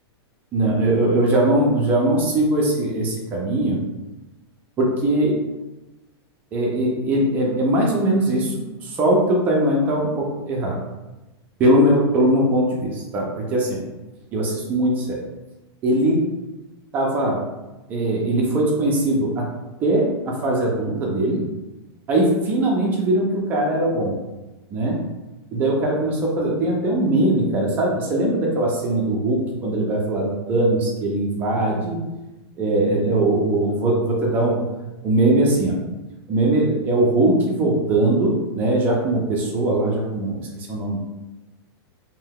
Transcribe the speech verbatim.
Não, eu, eu já não, já não sigo esse, esse caminho, porque é, é, é, é mais ou menos isso. Só o teu timeline está um pouco errado, pelo meu, pelo meu ponto de vista, tá? Porque assim, eu assisto muito sério. Ele tava, é, ele foi desconhecido até a fase adulta dele, aí finalmente viram que o cara era bom, né? E daí o cara começou a fazer. Tem até um meme, cara, sabe? Você lembra daquela cena do Hulk, quando ele vai falar do Thanos, que ele invade? É, é, é o, o- vou, vou te dar um, um meme assim, ó. O meme é o Hulk voltando, né? Já como pessoa lá, já como. Esqueci o nome.